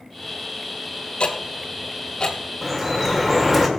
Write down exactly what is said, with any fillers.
(no speech)